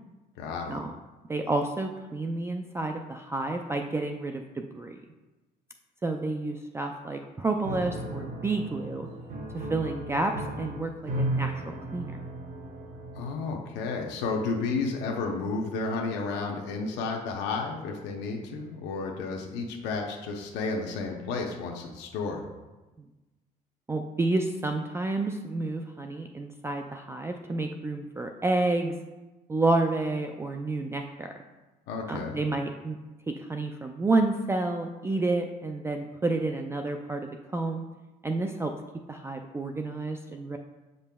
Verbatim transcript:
Got it. Now, they also clean the inside of the hive by getting rid of debris. So they use stuff like propolis or bee glue to fill in gaps and work like a natural cleaner. Okay. So do bees ever move their honey around inside the hive if they need to? Or does each batch just stay in the same place once it's stored? Well, bees sometimes move honey inside the hive to make room for eggs, larvae, or new nectar. Um, Okay. they might m- take honey from one cell, eat it, and then put it in another part of the comb. And this helps keep the hive organized and ready.